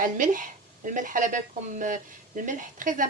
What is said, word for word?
الملح الملح على بالكم الملح تري